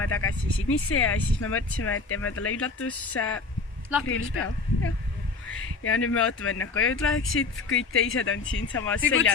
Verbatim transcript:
tagasi Sydneysse ja siis me mõtlesime, et teeme talle üllatus lahkumispäev. Ja nüüd me ootame, et nad koju tuleksid, kõik teised on siin samas selja.